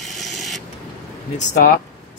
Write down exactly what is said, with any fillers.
Mid stop.